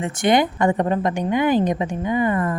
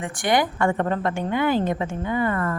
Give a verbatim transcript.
இருந்துச்சு. அதுக்கப்புறம் பார்த்திங்கன்னா இங்கே பார்த்திங்கன்னா